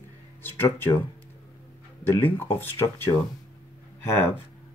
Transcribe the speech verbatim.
structure, the link of structure have